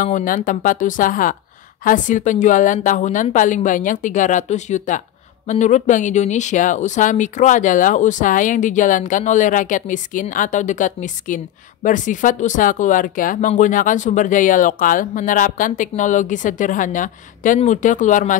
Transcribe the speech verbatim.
bangunan tempat usaha. Hasil penjualan tahunan paling banyak tiga ratus juta. Menurut Bank Indonesia, usaha mikro adalah usaha yang dijalankan oleh rakyat miskin atau dekat miskin, bersifat usaha keluarga, menggunakan sumber daya lokal, menerapkan teknologi sederhana, dan mudah keluar masuk